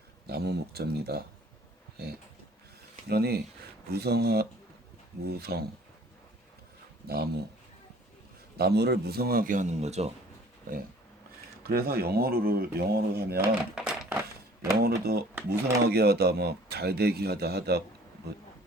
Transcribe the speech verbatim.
나무 목재입니다. 예. 그러니 무성하, 무성, 나무, 나무를 무성하게 하는 거죠. 예. 그래서 영어로를 영어로 하면 영어로도 무성하게 하다, 뭐 잘되게 하다 하다, 뭐